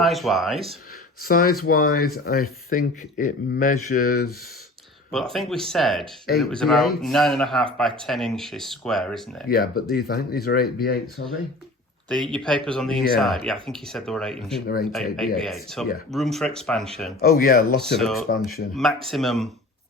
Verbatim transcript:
Size-wise? Size-wise, I think it measures... Well, I think we said it was about nine and a half by ten inches square, isn't it? Yeah, but these, I think these are eight by eights, are they? The, your papers on the yeah. inside, yeah, I think you said they were eight inches. I think they're eight, eight, eight, eight by eight. So yeah. room for expansion. Oh yeah, lots so of expansion. Maximum